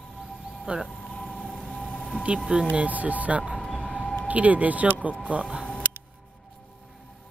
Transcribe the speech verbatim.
ほら、ディプネスさん、綺麗でしょ、ここ。